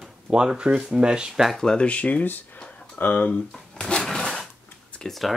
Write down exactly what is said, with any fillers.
waterproof mesh back leather shoes. Um, let's get started.